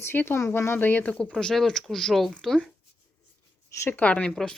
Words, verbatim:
Світлом воно дає таку прожилочку жовту. Шикарний просто